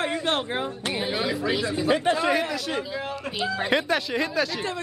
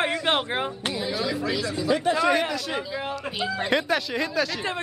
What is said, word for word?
You go, girl. Hit that shit, hit that shit. Hit that shit, hit that shit.